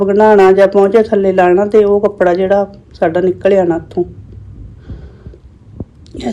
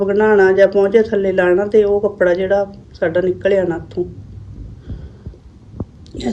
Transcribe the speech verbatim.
ਬਣਾਉਣਾ ਜਾਂ ਪਹੁੰਚੇ ਥੱਲੇ ਲਾਣਾ ਤੇ ਉਹ ਕੱਪੜਾ ਜਿਹੜਾ ਸਾਡਾ ਨਿਕਲ ਆਣਾ ਉੱਥੋਂ।